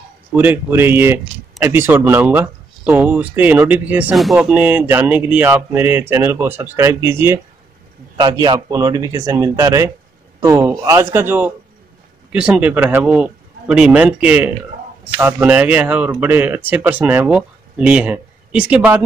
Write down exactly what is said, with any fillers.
पूरे पूरे ये एपिसोड बनाऊंगा। तो उसके नोटिफिकेशन को अपने जानने के लिए आप मेरे चैनल को सब्सक्राइब कीजिए ताकि आपको नोटिफिकेशन मिलता रहे। तो आज का जो क्वेश्चन पेपर है वो बड़ी मेहनत के साथ बनाया गया है और बड़े अच्छे प्रश्न हैं वो लिए हैं। इसके बाद